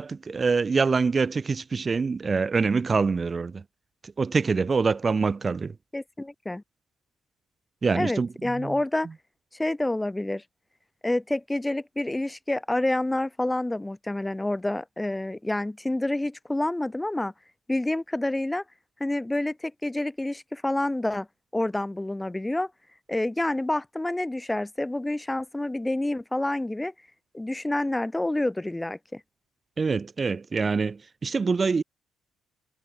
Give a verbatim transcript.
artık e, yalan, gerçek hiçbir şeyin e, önemi kalmıyor orada. O tek hedefe odaklanmak kalıyor. Kesinlikle. Yani işte Evet, yani orada şey de olabilir. E, tek gecelik bir ilişki arayanlar falan da muhtemelen orada e, yani Tinder'ı hiç kullanmadım ama bildiğim kadarıyla hani böyle tek gecelik ilişki falan da oradan bulunabiliyor. E, yani bahtıma ne düşerse bugün şansımı bir deneyeyim falan gibi düşünenler de oluyordur illaki. evet, evet. Yani işte burada